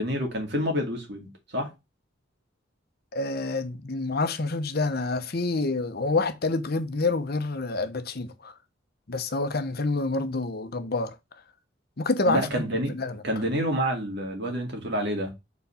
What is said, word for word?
دينيرو كان فيلم ابيض واسود صح؟ آه معرفش، ما شفتش ده انا. في هو واحد تالت غير دينيرو وغير الباتشينو، بس هو كان فيلم برضه جبار. ممكن تبقى لا عارف كان في ديني... الأغلب. كان دينيرو مع ال- الواد اللي انت بتقول عليه ده.